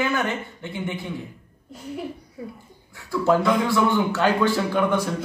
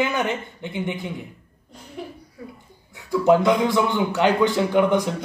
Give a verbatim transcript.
येणार आहे लेकिन देखेंगे. तू पंधरा दिवसापासून काय क्वेश्चन करत असेल